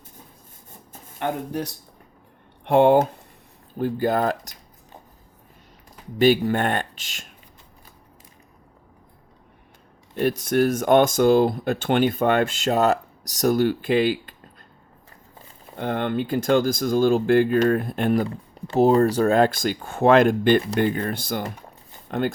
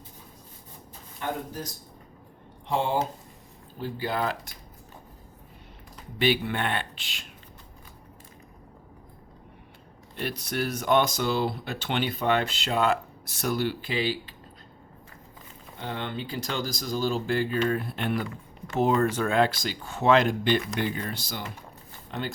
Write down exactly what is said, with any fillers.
out of this haul, we've got Big Match. It is also a twenty-five shot salute cake. Um, you can tell this is a little bigger, and the bores are actually quite a bit bigger, so